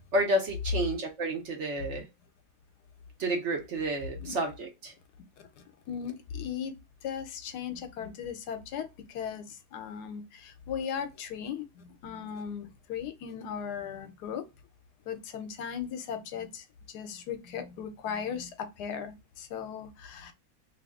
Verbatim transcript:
or does it change according to the to the group, to the subject? Mm, It does change according to the subject because um, we are three, um, three in our group, but sometimes the subject just requ- requires a pair. So